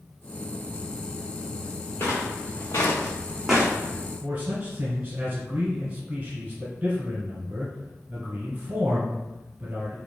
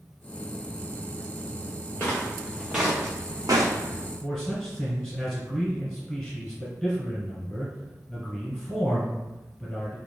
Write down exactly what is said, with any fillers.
For such things as agree in species but differ in number, agree in form, but are